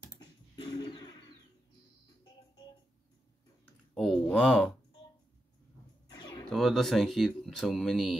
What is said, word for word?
Oh wow. So what doesn't hit so many